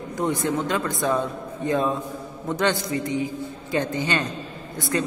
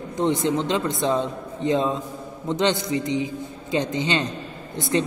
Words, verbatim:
तो इसे मुद्रा प्रसार या मुद्रास्फीति कहते हैं। इसके